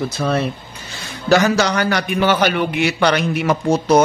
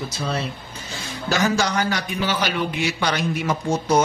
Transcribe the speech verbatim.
Dahan-dahan natin mga kalugit para hindi maputo.